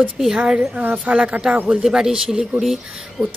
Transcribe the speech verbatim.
Cooch Behar, Falakata, Haldibari, Siliguri,